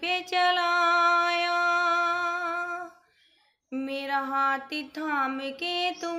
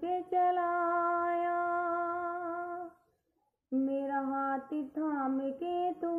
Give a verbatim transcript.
पे चलाया, मेरा हाथ थाम के तुम